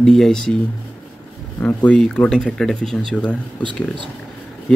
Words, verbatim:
D I सी, कोई clotting factor deficiency होता है उसकी वजह से।